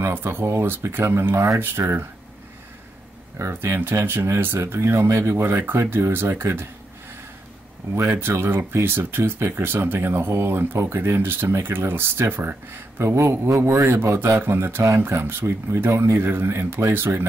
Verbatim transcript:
I don't know if the hole has become enlarged or or if the intention is that, you know, maybe what I could do is I could wedge a little piece of toothpick or something in the hole and poke it in just to make it a little stiffer. But we'll we'll worry about that when the time comes. We we don't need it in, in place right now.